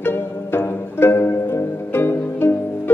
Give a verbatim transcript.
(no speech)